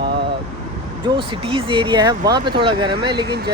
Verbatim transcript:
जो cities area है वहाँ पे थोड़ा गर्म है, लेकिन